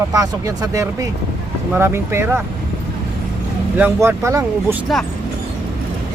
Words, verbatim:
Papasok yan sa derby. Maraming pera. Ilang buwan pa lang, ubos na.